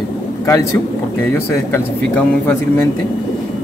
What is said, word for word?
calcio, porque ellos se descalcifican muy fácilmente.